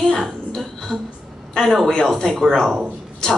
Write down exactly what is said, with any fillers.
And I know we all think we're all